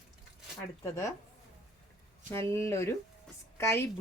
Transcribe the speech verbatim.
അടുത്തത് നല്ലൊരു സ്കൈ